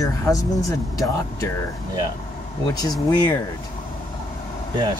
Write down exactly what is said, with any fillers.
Your husband's a doctor. Yeah. Which is weird. Yeah.